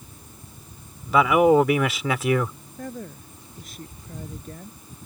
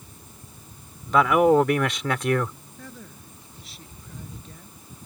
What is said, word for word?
But O will be my nephew. Heather, is she proud again?